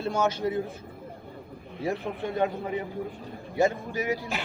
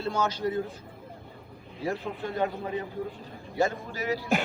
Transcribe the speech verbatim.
maaşı veriyoruz. Diğer sosyal yardımları yapıyoruz. Yani bu devletin